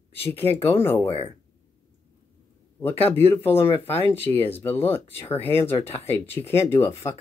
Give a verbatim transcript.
she can't go nowhere. Look how beautiful and refined she is, but look, her hands are tied. She can't do a fucking